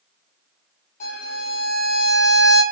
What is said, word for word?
(no speech)